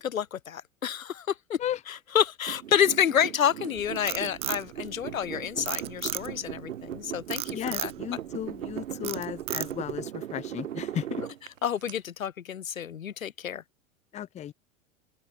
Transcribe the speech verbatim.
Good luck with that. But it's been great talking to you, and I and I've enjoyed all your insight and your stories and everything, so thank you for Yes, that. you I too, you too as as well. It's refreshing. I hope we get to talk again soon. You take care. Okay.